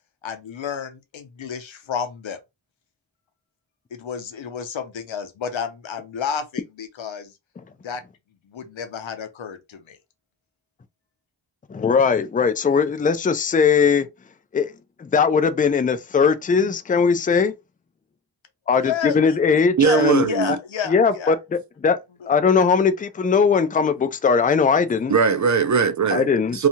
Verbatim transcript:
and learn English from them. It was it was something else. But I'm I'm laughing because that would never had occurred to me. Right, right. So we- let's just say it, that would have been in the thirties, can we say? Or just Yeah, given his age, Yeah, and yeah, and yeah, yeah, yeah. but th- that I don't know how many people know when comic book started. I know I didn't. right, right, right, I right. didn't. So